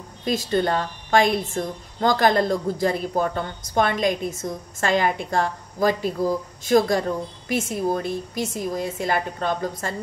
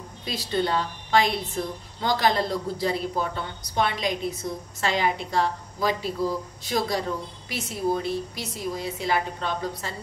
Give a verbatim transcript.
fistula, piles, మోకాళ్ళల్లో గుజ్జరిగిపోవటం, spondylitis, sciatica, vertigo, sugar, PCOD, PCOS ఇలాంటి problems అన్ని